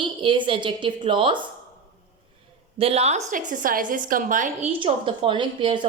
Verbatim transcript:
is adjective clause. The last exercise is combine each of the following pairs